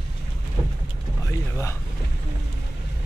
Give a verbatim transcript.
Ahí va.